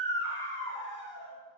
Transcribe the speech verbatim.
(no speech)